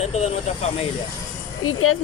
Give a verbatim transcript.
Dentro de nuestra familia. ¿Y qué es